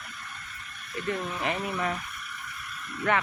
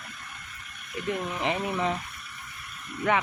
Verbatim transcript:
ไปดึงไอ้นี่มาราก